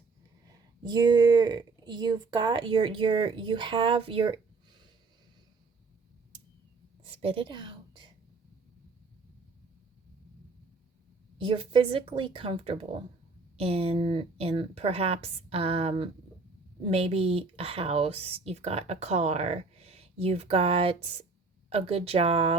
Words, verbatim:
You, you've got your, your, you have your, spit it out. You're physically comfortable in, in perhaps, um, maybe a house, you've got a car, you've got a good job.